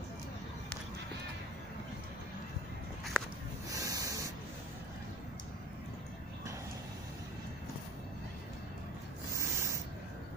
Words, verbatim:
(no speech)